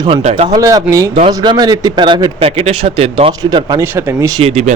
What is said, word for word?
ঘন্টায়। তাহলে আপনি দশ গ্রামের একটি প্যারাফিট প্যাকেটের সাথে দশ লিটার পানির সাথে মিশিয়ে দিবেন।